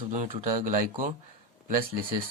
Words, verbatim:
शब्दों में टूटा ग्लाइको प्लस लिसिस।